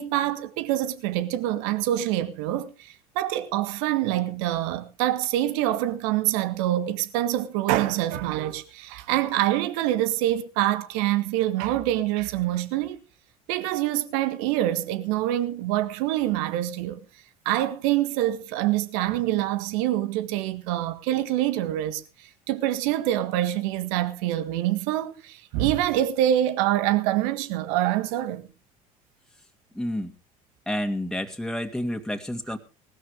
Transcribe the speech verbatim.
path because it's predictable and socially approved, but they often like the that safety often comes at the expense of growth and self-knowledge. And ironically, the safe path can feel more dangerous emotionally because you spend years ignoring what truly matters to you. I think self-understanding allows you to take a calculated risk, to pursue the opportunities that feel meaningful, even if they are unconventional or uncertain. Mm. And that's where I think reflections come.